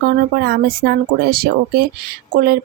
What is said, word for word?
করানোর পরে আমি স্নান করে এসে ওকে কোলের